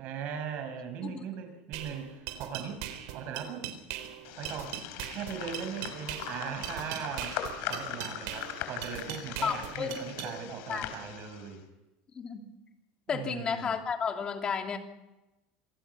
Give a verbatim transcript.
แหมนิดนึงนิดนึงนิดนึงพอก่อนนี้พอแต่แล้วไปต่อแค่ไปเดินเล่นเองอ่าเอาไปยาวเลยครับพอเดินปุ๊บมันก็เป็นตอนนี้กลายเป็นออกกำลังกายเลยแต่จริงนะคะการออกกำลังกายเนี่ย